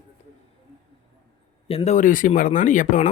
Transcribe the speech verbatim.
எந்த ஒரு விஷயமா இருந்தாலும் எப்போ வேணால்